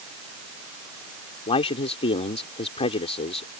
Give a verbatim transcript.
Why should his feelings, his prejudices,